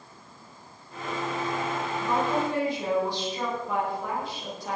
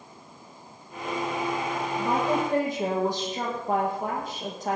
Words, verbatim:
Malcolm Major was struck by a flash of